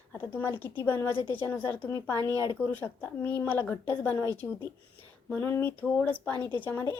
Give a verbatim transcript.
आता तुम्हाला किती बनवायचं त्याच्यानुसार तुम्ही पाणी ॲड करू शकता. मी मला घट्टच बनवायची होती म्हणून मी थोडंच पाणी त्याच्यामध्ये